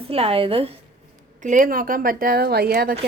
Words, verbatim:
മനസ്സിലായത്. കിളിയെ നോക്കാൻ പറ്റാതെ വയ്യാതൊക്കെ